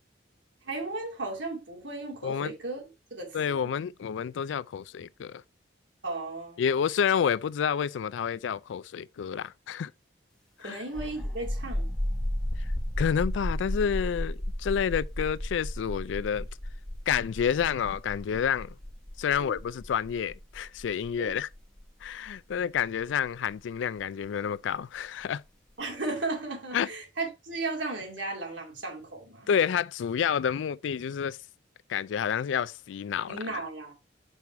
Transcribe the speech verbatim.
台湾好像不会用口水我们歌这个对我词。们我们都叫口水歌。哦，也我虽然我也不知道为什么他会叫口水歌啦，可能因为一直被唱。可能吧。但是这类的歌确实，我觉得感觉上哦，感觉上虽然我也不是专业学音乐的，对。但是感觉上含金量感觉没有那么高。他就是要让人家朗朗上口嘛，对，它主要的目的就是感觉好像是要洗脑洗啦。脑啦。